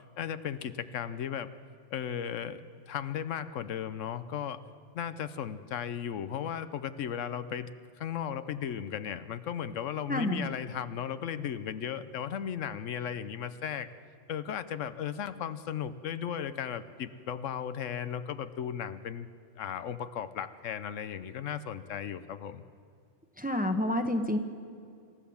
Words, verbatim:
น่าจะเป็นกิจกรรมที่แบบเอ่อทำได้มากกว่าเดิมเนาะก็น่าจะสนใจอยู่เพราะว่าปกติเวลาเราไปข้างนอกแล้วไปดื่มกันเนี่ยมันก็เหมือนกับว่าเราไม่มีอะไรทำเนาะเราก็เลยดื่มกันเยอะแต่ว่าถ้ามีหนังมีอะไรอย่างงี้มาแทรกเออก็อาจจะแบบเออสร้างความสนุกได้ด้วยโดยการแบบจิบเบาๆแทนแล้วก็แบบดูหนังเป็นอ่าองค์ประกอบหลักแทนอะไรอย่างงี้ก็น่าสนใจอยู่ครับผมค่ะเพราะว่าจริงๆ